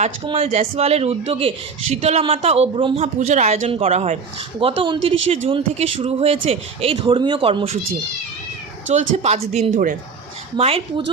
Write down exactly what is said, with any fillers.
রাজকুমার জয়সওয়ালের উদ্যোগে শীতলা মাতা ও ব্রহ্মা পুজোর আয়োজন করা হয়। গত উনত্রিশে জুন থেকে শুরু হয়েছে এই ধর্মীয় কর্মসূচি, চলছে পাঁচ দিন ধরে। মায়ের পুজো